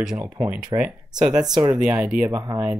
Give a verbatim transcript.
original point, right? So that's sort of the idea behind